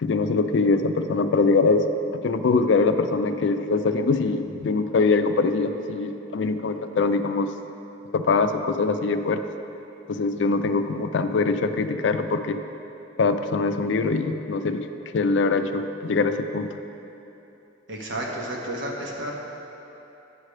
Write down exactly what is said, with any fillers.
Y yo no sé lo que vive esa persona para llegar a eso. Yo no puedo juzgar a la persona que lo está haciendo si yo nunca vi algo parecido, si a mí nunca me trataron, digamos, papás o cosas así de fuertes. Entonces yo no tengo como tanto derecho a criticarlo porque cada persona es un libro y no sé qué le habrá hecho llegar a ese punto. Exacto, exacto. Esa, esta,